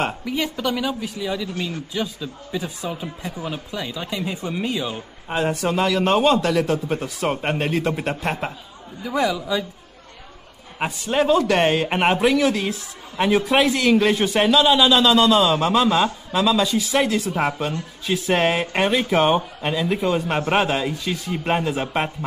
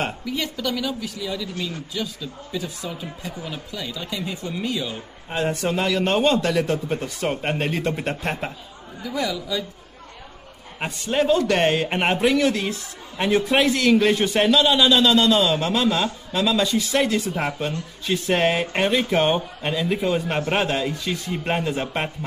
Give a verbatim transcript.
But yes, but I mean, obviously I didn't mean just a bit of salt and pepper on a plate. I came here for a meal. Uh, so now you know want a little bit of salt and a little bit of pepper. Well, I... I slave all day, and I bring you this, and you crazy English, you say, no, no, no, no, no, no, no, my mama, my mama, she say this would happen. She say, Enrico, and Enrico is my brother, she, she blind as a bat.